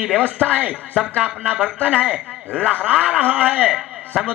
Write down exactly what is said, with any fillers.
व्यवस्था है, सबका अपना बर्तन है, लहरा रहा है।